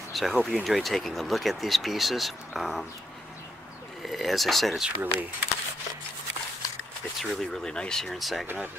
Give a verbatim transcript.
So I hope you enjoyed taking a look at these pieces. Um, as I said, it's really, it's really, really nice here in Saginaw.